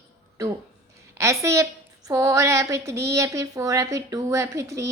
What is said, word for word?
To. ऐसे ये four है, फिर थ्री है, फिर फोर है, फिर टू है, फिर थ्री